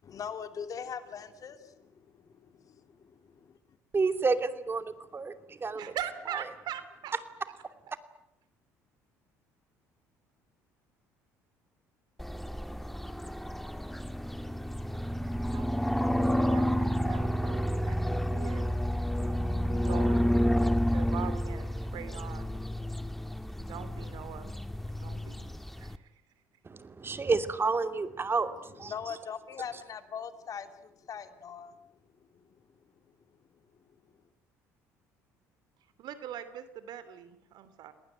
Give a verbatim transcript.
Noah, do they have lenses? He said because he going to court. He got to look smart. She is calling you out. Noah, don't be having that both sides too tight, Noah. Looking like Mister Bentley. I'm sorry.